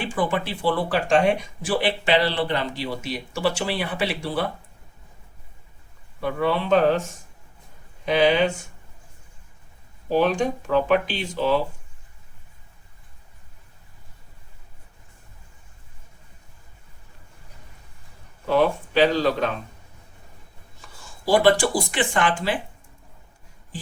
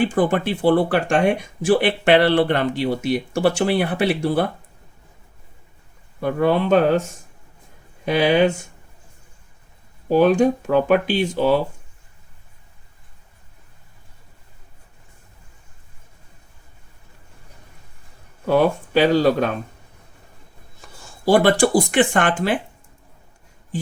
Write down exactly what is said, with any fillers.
Property follow करता है जो एक पैरेललोग्राम की होती है। तो बच्चों मैं यहाँ पे लिख दूंगा rhombus has all the properties of of parallelogram। और बच्चों उसके साथ में